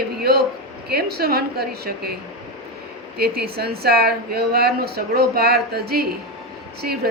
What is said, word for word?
વિયોગ કેમ સહન કરી શકે? તેથી સંસાર વ્યવહારનો સગળો ભાર તજી શ્રી